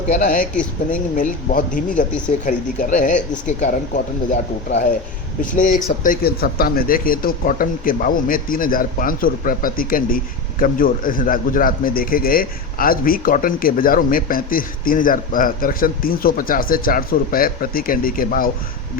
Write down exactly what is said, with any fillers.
कहना है कि स्पिनिंग मिल बहुत धीमी गति से खरीदी कर रहे हैं, जिसके कारण कॉटन बाजार टूट रहा है। पिछले एक सप्ताह के सप्ताह में देखें तो कॉटन के भावों में तीन हज़ार पाँच सौ रुपये प्रति कैंडी कमज़ोर गुजरात में देखे गए। आज भी कॉटन के बाज़ारों में पैंतीस तीन हज़ार करेक्शन तीन सौ पचास से चार सौ रुपये प्रति कैंडी के भाव